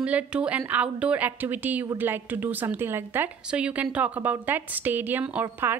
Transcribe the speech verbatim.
similar to an outdoor activity, you would like to do something like that. So you can talk about that stadium or park